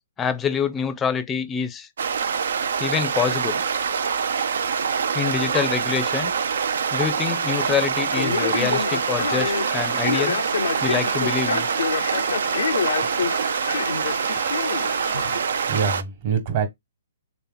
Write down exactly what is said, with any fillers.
Absolute neutrality is even possible in digital regulation. Do you think neutrality is realistic or just an ideal we like to believe in? Yeah, neutral